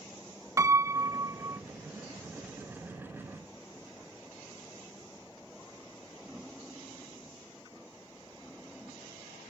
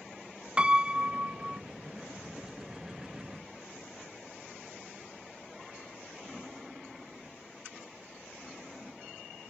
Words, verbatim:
(no speech)